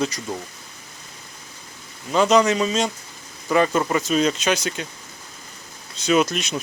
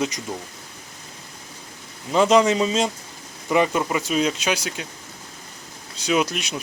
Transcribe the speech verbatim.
Чудово. На даний момент трактор працює як часики. Все отлично.